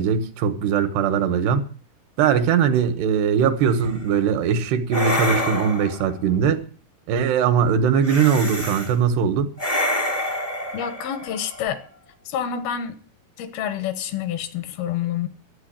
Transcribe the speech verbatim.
gelecek. Çok güzel paralar alacağım. Derken hani e, yapıyorsun böyle eşek gibi de çalıştın on beş saat günde. E, ama ödeme günü ne oldu kanka? Nasıl oldu? Ya kanka işte sonra ben tekrar iletişime geçtim sorumlum.